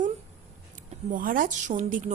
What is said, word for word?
মহারাজ সন্দিগ্ধ